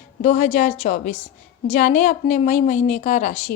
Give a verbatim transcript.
दो हज़ार चौबीस। जाने अपने मई महीने का राशि